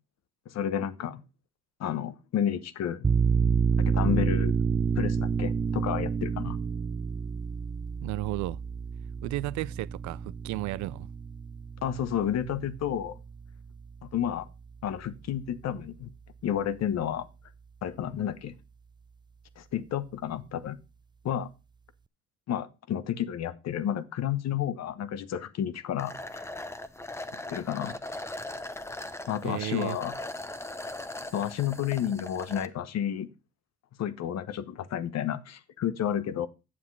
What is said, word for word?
それでなんか、あの、胸に効く、だけダンベルプレスだっけとかやってるかな。なるほど。腕立て伏せとか腹筋もやるの？あ、そうそう、腕立てと、あとまあ、あの、腹筋って多分呼ばれてるのは、あれかな、なんだっけ、スティットアップかな、多分は、まあ、あの適度にやってる。まだクランチの方が、なんか実は腹筋に効くから、やってるかな。あと足えは、そう足のトレーニングもしないと足細いとなんかちょっとダサいみたいな風潮あるけど、